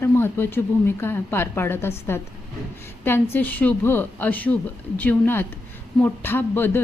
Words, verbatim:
महत्त्वाची भूमिका पार पाडत असतात. त्यांचे शुभ अशुभ जीवनात मोठा बदल